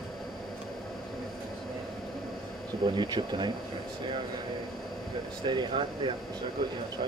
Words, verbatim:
Så på YouTube tonight. Så jeg er steady hand der, så går jeg og trykker.